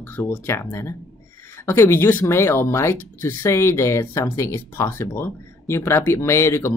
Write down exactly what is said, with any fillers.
Rule chạm này nè. Okay, we use may or might to say that something is possible. Nhưng pra bị may rồi